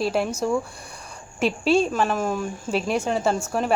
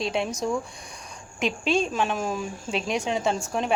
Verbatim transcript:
three times తిప్పి మనము విఘ్నేశ్వరుని తలుచుకొని